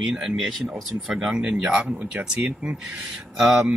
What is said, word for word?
ein Märchen aus den vergangenen Jahren und Jahrzehnten. Ähm,